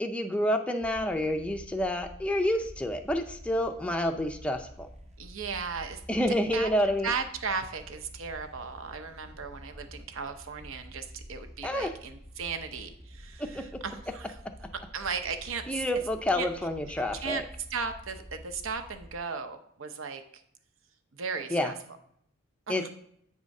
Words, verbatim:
If you grew up in that or you're used to that, you're used to it, but it's still mildly stressful. Yeah, it's, th- You that know what I mean? that traffic is terrible. I remember when I lived in California and just it would be Ah, like insanity. I'm like, I can't, s- beautiful can't, California can't traffic. stop. The the stop and go was like very Yeah, stressful. it